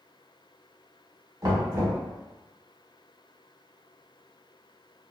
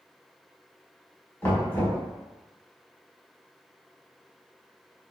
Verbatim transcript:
(no speech)